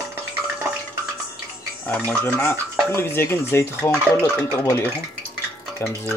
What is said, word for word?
أما جماعة كل جزء جن زيت خوان كله تنقبل إيهم كم زي